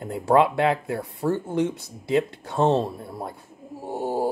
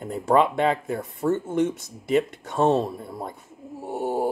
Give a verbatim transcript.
And they brought back their Fruit Loops dipped cone. And I'm like, whoa.